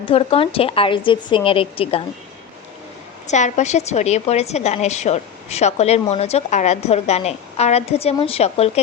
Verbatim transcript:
মধুর কণ্ঠে অরিজিৎ সিংয়ের একটি গান। চারপাশে ছড়িয়ে পড়েছে গানের সুর, সকলের মনোযোগ আরাধ্যর গানে। আরাধ্য যেমন সকলকে